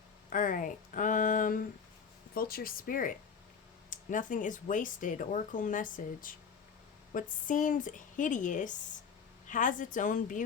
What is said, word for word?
Alright, um, Vulture Spirit. Nothing is wasted. Oracle message. What seems hideous has its own beauty.